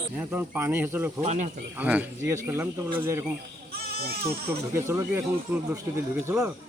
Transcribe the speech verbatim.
হ্যাঁ, তখন পানি হচ্ছিল, খুব পানি হচ্ছিল। আমি জিজ্ঞেস করলাম তো বললো যে এরকম চোট টোট ঢুকেছিল কি, এখন কোনো দুষ্কৃতি ঢুকেছিল।